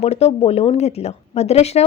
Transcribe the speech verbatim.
ताबडतोब बोलवून घेतलं. भद्रेशराव